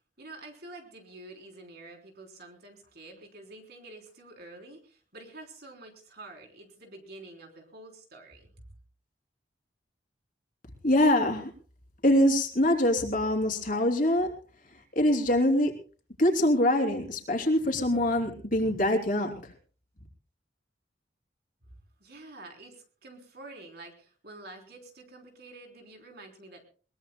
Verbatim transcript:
You know, I feel like debut is an era people sometimes skip because they think it is too early, but it has so much heart. It's the beginning of the whole story. Yeah, it is not just about nostalgia, it is generally good songwriting, especially for someone being that young. Yeah, it's comforting. Like when life gets too complicated, debut reminds me that